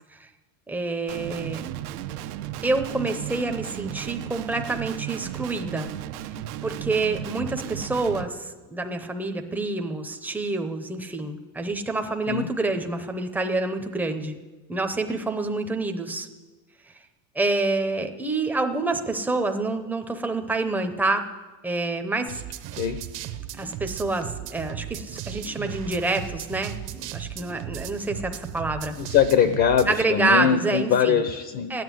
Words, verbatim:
eh, eu comecei a me sentir completamente excluída, porque muitas pessoas da minha família, primos, tios, enfim, a gente tem uma família muito grande, uma família italiana muito grande. E nós sempre fomos muito unidos. Eh, e algumas pessoas, não, não tô falando pai e mãe, tá? Eh, mas Ok. as pessoas, eh, acho que a gente chama de indiretos, né? Acho que não é, não sei se é essa palavra. Os agregados também, Agregados, é, tem enfim. várias, sim. É,